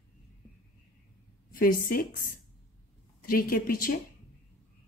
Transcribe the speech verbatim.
फिर six, three के पीछे